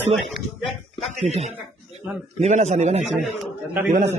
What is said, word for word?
Di mana sah? Di mana sih? Di mana sah?